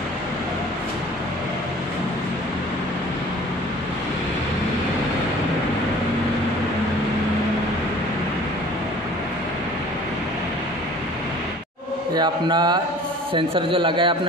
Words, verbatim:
ये अपना सेंसर जो लगा है अपना